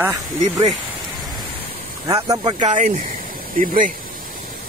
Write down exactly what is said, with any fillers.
Ah, libre. Lahat ng pagkain, libre.